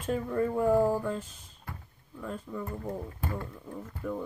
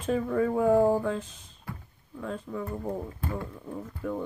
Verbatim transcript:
two very well. Nice, nice movable movability.